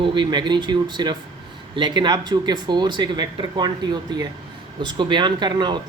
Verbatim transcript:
हो गई मैग्नीट्यूड सिर्फ, लेकिन अब चूँकि फोर्स एक वेक्टर क्वांटिटी होती है, उसको बयान करना होता